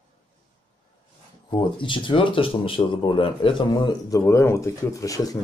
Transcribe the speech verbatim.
Вот. И четвертое, что мы сюда добавляем, это мы добавляем вот такие вот вращательные